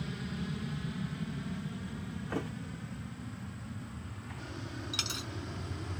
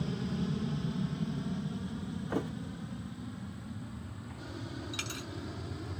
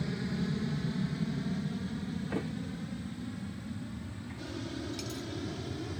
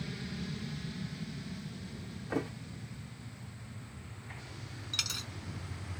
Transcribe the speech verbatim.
(no speech)